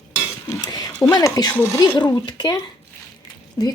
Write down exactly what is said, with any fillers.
У мене пішло дві грудки.